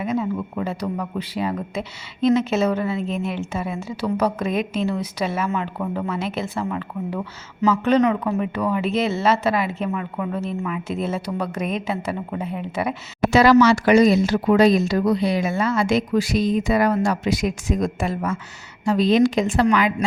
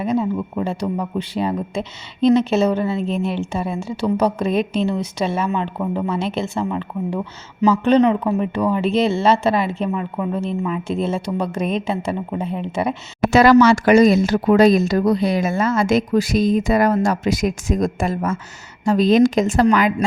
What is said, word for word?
ನನಗೂ ಕೂಡ ತುಂಬ ಖುಷಿ ಆಗುತ್ತೆ. ಇನ್ನು ಕೆಲವರು ನನಗೇನು ಹೇಳ್ತಾರೆ ಅಂದರೆ, ತುಂಬ ಗ್ರೇಟ್ ನೀನು, ಇಷ್ಟೆಲ್ಲ ಮಾಡಿಕೊಂಡು ಮನೆ ಕೆಲಸ ಮಾಡಿಕೊಂಡು ಮಕ್ಕಳು ನೋಡ್ಕೊಂಡ್ಬಿಟ್ಟು ಅಡುಗೆ ಎಲ್ಲ ಥರ ಅಡುಗೆ ಮಾಡಿಕೊಂಡು ನೀನು ಮಾಡ್ತಿದೆಯಲ್ಲ, ತುಂಬ ಗ್ರೇಟ್ ಅಂತಲೂ ಕೂಡ ಹೇಳ್ತಾರೆ. ಈ ಥರ ಮಾತುಗಳು ಎಲ್ಲರೂ ಕೂಡ ಎಲ್ರಿಗೂ ಹೇಳಲ್ಲ, ಅದೇ ಖುಷಿ. ಈ ಥರ ಒಂದು ಅಪ್ರಿಷಿಯೇಟ್ ಸಿಗುತ್ತಲ್ವ. ನಾವು ಏನು ಕೆಲಸ ಮಾಡಿ